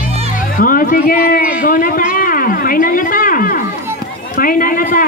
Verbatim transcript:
Oh, sige, go na ta. Final na ta. Final na ta.